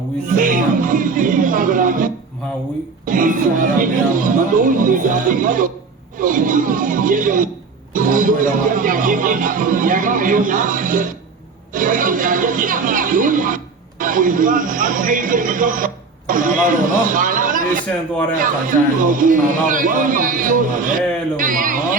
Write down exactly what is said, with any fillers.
သွားတဲ့အခါကျရင်ခါလာတော့ပါတယ်လို့ပါ